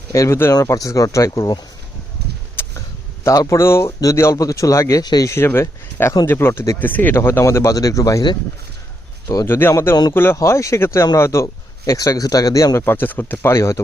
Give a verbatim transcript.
এর ভিতরে আমরা পারচেস করার ট্রাই করব। তারপরেও যদি অল্প কিছু লাগে সেই হিসেবে এখন যে প্লটটি দেখতেছি এটা হয়তো আমাদের বাজেট একটু বাইরে, তো যদি আমাদের অনুকূলে হয় সেক্ষেত্রে আমরা হয়তো এক্সট্রা কিছু টাকা দিয়ে আমরা পারচেস করতে পারি হয়তো।